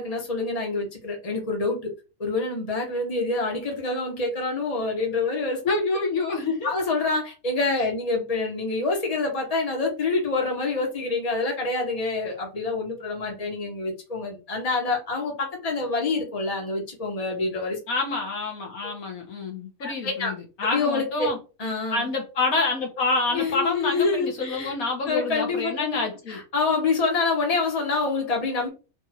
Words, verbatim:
இருக்குன்னா சொல்லுங்க நான் இங்க வச்சுக்கிறேன். எனக்கு ஒரு டவுட். ஒருவேள நம்ம பேக்ல இருந்து எதையாவது அடிக்கிறதுக்காக அவன் கேட்கறானோ அப்படின்ற மாரி ஒரு ஐயோ! ஐயோ! அவன் சொல்றான், "ஏங்க நீங்க இப்ப நீங்க யோசிக்கிறத பார்த்தா என்ன ஏதோ திருடிட்டு ஓடுற மாரி யோசிக்கிறீங்க. அதெல்லாம் கிடையாதுங்க. அப்படிலாம் ஒண்ணும் பண்ண மாட்டேன். நீங்க இங்க வச்சுக்கோங்க." அந்த அந்த அவங்க பக்கத்துல அந்த வழி இருக்கும்ல, அங்க வச்சுக்கோங்க அப்படின்ற மாரி ஆமா, ஆமா, ஆமாங்க. ம். புரியுது, கேட்டான். புரியுது. ஆக எப்படி உங்களுக்கு மொத்தம் ஆ. அந்த படம் அந்த ப அந்த படம் தாங்க இப்ப நீங்க சொல்லும்போது ஞாபகம் வருது. அப்புறம் கண்டிப்பா. என்னங்க ஆச்சு? அவன் அப்படி சொன்னானா, உடனே அவன் சொன்னான், "உங்களுக்கு அப்படி நம்